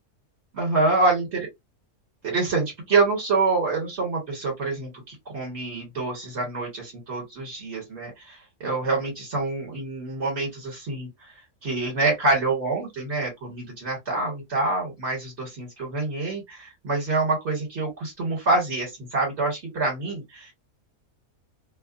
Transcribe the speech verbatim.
Aham, olha, intere interessante, porque eu não sou eu não sou uma pessoa, por exemplo, que come doces à noite, assim, todos os dias, né. Eu realmente são em momentos, assim, que, né, calhou ontem, né, comida de Natal e tal, mais os docinhos que eu ganhei, mas é uma coisa que eu costumo fazer, assim, sabe. Então acho que para mim